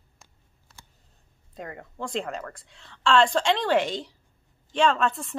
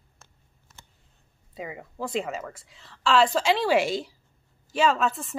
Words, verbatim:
There we go. We'll see how that works. Uh, so anyway, yeah, lots of